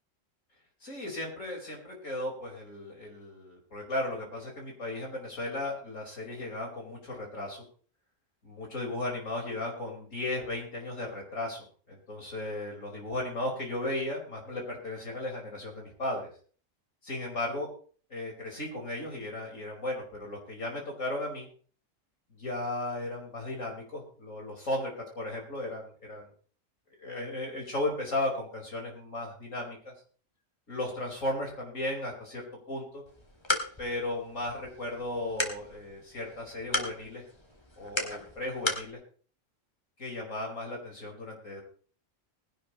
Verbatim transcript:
Sí, siempre, siempre quedó pues el, el- porque claro, lo que pasa es que en mi país, en Venezuela, las series llegaban con mucho retraso. Muchos dibujos animados llegaban con diez, veinte años de retraso. Entonces, los dibujos animados que yo veía más le pertenecían a la generación de mis padres. Sin embargo, eh, crecí con ellos y, era, y eran buenos, pero los que ya me tocaron a mí ya eran más dinámicos. Los, los Thundercats, por ejemplo, eran, eran eh, el show empezaba con canciones más dinámicas. Los Transformers también, hasta cierto punto, pero más recuerdo eh, ciertas series juveniles o, o prejuveniles que llamaban más la atención durante